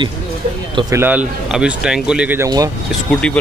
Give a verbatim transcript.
तो फिलहाल अब इस टैंक को लेके जाऊंगा स्कूटी पर।